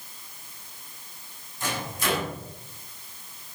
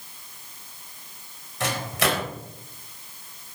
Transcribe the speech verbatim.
(no speech)